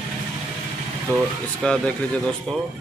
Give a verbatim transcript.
तो इसका देख लीजिए दोस्तों।